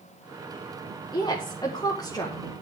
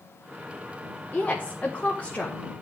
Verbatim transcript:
Yes, a clock struck.